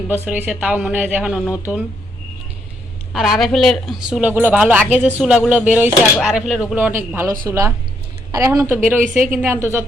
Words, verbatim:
বছর হয়েছে, তাও মনে হয় যে এখনো নতুন। আর আরএফএলের চুলাগুলো ভালো, আগে যে চুলাগুলো বেরোইছে আরএফএলের ওগুলো অনেক ভালো চুলা, আর এখনও তো বেরোইছে, কিন্তু এখন তো যত